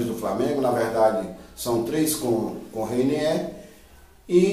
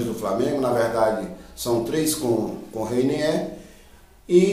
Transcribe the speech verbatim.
do Flamengo, na verdade são três com, com Reinier. E